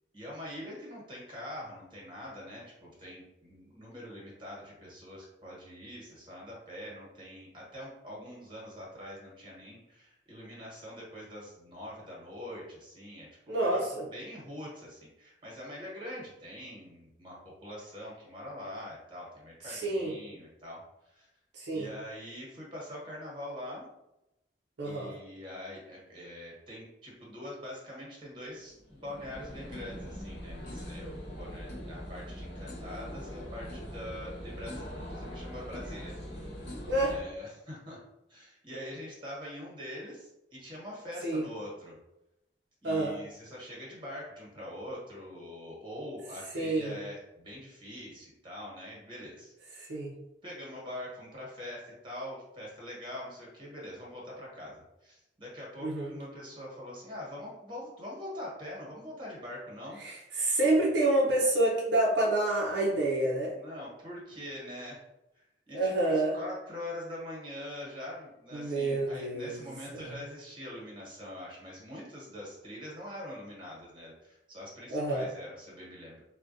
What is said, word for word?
E é uma ilha que não tem carro, não tem nada, né? Tipo, tem um número limitado de pessoas que pode ir, você só anda a pé, não tem. Até um- alguns anos atrás não tinha nem iluminação depois das nove da noite, assim. É tipo bem, Nossa, bem roots, assim. Mas é uma ilha grande, tem uma população que mora lá e tal, tem sim, mercadinho e tal. E sim. aí fui passar o carnaval lá. Aham. E aí, é, é, tem tipo duas, basicamente tem dois balneários bem grandes assim, né? É o balneário, a parte de Encantadas e a parte da de Brasília, inclusive chama Brasília. É, É, e aí a gente estava em um deles e tinha uma festa no sim. outro. E Aham. você só chega de barco de um para outro, ou a trilha Sim, é bem difícil e tal, né? E beleza. sim. Pegamos o barco, fomos pra festa e tal, festa legal, não sei o que, beleza, vamos voltar pra casa. Daqui a pouco Uhum. uma pessoa falou assim: Ah, vamos, vol- vamos voltar a pé, não vamos voltar de barco, não. Sempre tem uma pessoa que dá pra dar a ideia, né? Não, por quê, né? E tipo, às Aham. quatro horas da manhã, já assim, Meu aí, Deus nesse do momento já céu. existia iluminação, eu acho, mas muitas das trilhas não eram iluminadas, né? Só as principais Aham. eram, se eu bem me lembro.